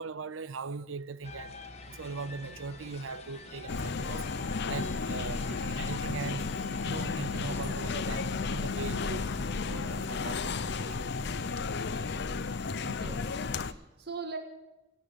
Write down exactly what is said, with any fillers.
all about like how you take the thing, and it's all about the maturity you have to take and because like uh, anything and you don't need to know about the world and the way you. So like